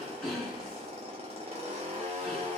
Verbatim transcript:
(no speech)